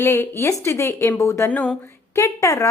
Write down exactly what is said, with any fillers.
ಬೆಲೆ ಎಷ್ಟಿದೆ ಎಂಬುದನ್ನು ಕೆಟ್ಟ